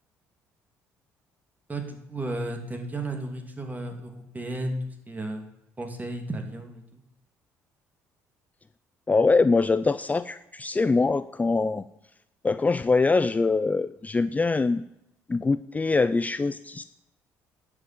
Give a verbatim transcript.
Toi, du coup, euh, t'aimes bien la nourriture euh, européenne, tout ce qui est euh, français, italien et tout? Ah ouais, moi j'adore ça. Tu, tu sais, moi, quand, bah, quand je voyage, euh, j'aime bien goûter à des choses qui,